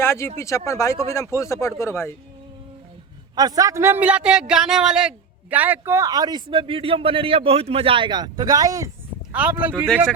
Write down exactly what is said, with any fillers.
आज यूपी छप्पन भाई को भी एकदम फुल सपोर्ट करो भाई। और साथ में मिलाते हैं गाने वाले गायक को और इसमें वीडियो बने रही है, बहुत मजा आएगा। तो गाइस आप लोग तो वीडियो